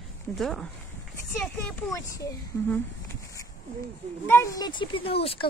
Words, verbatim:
Да. Всякие прочие. Угу. Да, для тебя на ушко.